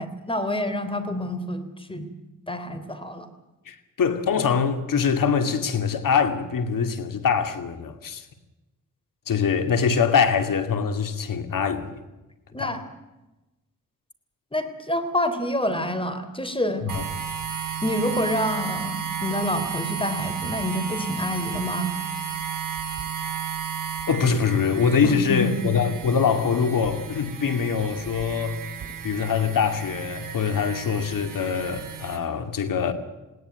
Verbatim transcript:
孩子，那我也让他不工作去带孩子好了。不，通常就是他们是请的是阿姨，并不是请的是大叔，有没有？就是那些需要带孩子的，通常都是请阿姨。那那这话题又来了，就是你如果让你的老婆去带孩子，那你就不请阿姨了吗？哦，不是不是不是，我的意思是，我的我的老婆如果并没有说，比如说她的大学或者她的硕士的呃这个